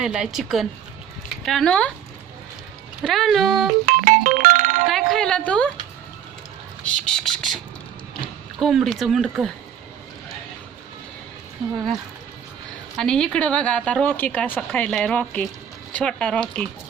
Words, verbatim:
खायला चिकन. रानू रानू काय खायला तू? कोंबडीचं मुंडकं बघा. आणि इकडं बघा आता रॉकी कसा खायलाय. रॉकी छोटा रॉकी.